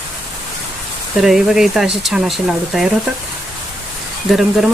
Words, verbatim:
तर हे बघा इथं असे छान असे लाडू तयार होतात गरम गरम